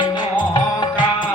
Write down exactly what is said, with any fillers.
(no speech)